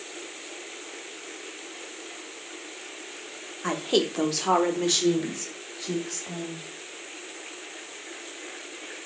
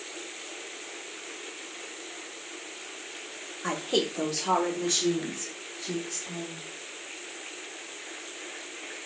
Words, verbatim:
I hate those horrid machines, she exclaimed.